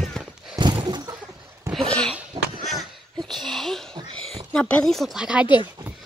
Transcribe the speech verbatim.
Okay. Okay. Now belly flip like I did.